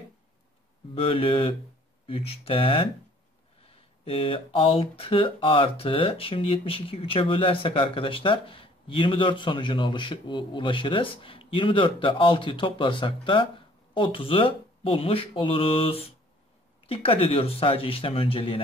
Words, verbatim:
bölü üçten e, altı artı, şimdi yetmiş iki üçe bölersek arkadaşlar yirmi dört sonucuna ulaşırız. yirmi dörtte altıyı toplarsak da otuzu bulmuş oluruz. Dikkat ediyoruz sadece işlem önceliğine.